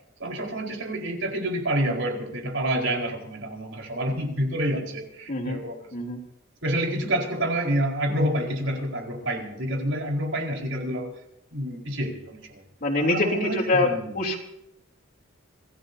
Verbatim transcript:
তো আমি সবসময় চেষ্টা করি এইটাকে যদি পারি অ্যাভয়েড করতে, এটা পারা যায় না সবসময়, এটা আমার মনে হয় সবার ভিতরেই আছে। স্পেশালি কিছু কাজ করতে আমরা আগ্রহ পাই, কিছু কাজ করতে আগ্রহ পাই না, যে কাজগুলো আগ্রহ পাই না সেই কাজগুলো পিছিয়ে অনেক সময় মানে নিজেকে কিছুটা পুশ